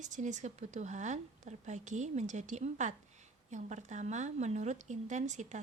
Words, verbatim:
Jenis kebutuhan terbagi menjadi empat. Yang pertama, menurut intensitas